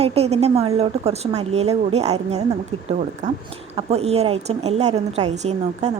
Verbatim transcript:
ആയിട്ട് ഇതിൻ്റെ മുകളിലോട്ട് കുറച്ച് മല്ലിയില കൂടി അരിഞ്ഞത് നമുക്ക് ഇട്ട് കൊടുക്കാം. അപ്പോൾ ഈ ഒരു ഐറ്റം എല്ലാവരും ഒന്ന് ട്രൈ ചെയ്ത് നോക്കുക.